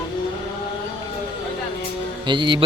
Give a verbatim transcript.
એ